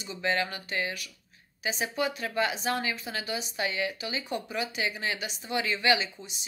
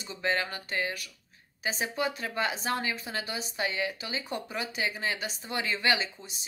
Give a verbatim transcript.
izgube ravnotežu, te se potreba za onim što nedostaje toliko protegne da stvori veliku silu